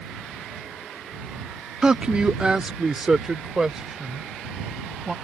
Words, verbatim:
How can you ask me such a question?